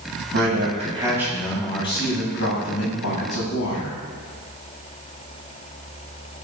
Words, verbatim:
When ready to hatch them or see them drop them in buckets of water.